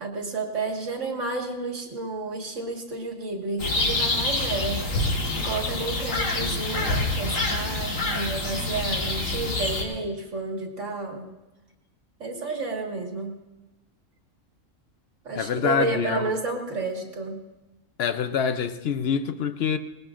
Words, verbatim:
A pessoa pede, gera uma imagem no, no estilo Estúdio Ghibli. E vai lá e gera. Coloca nem créditozinho, essa baseada, antiga, gente, fulano de tal. Ele só gera mesmo. Acho é verdade. Que deveria pelo menos dar um crédito. É verdade, é esquisito porque